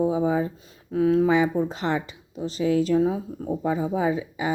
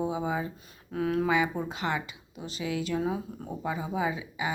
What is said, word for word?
আবার মায়াপুর ঘাট, তো সেই জন্য ওপার হবো। আর